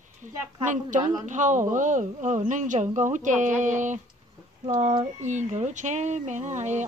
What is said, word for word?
nên chúng thâu ở ở nên rừng có chè lo yên rồi chế mẹ này